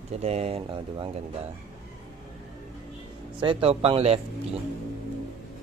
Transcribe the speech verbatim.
Kailan, oh, diba ang ganda. So ito pang lefty.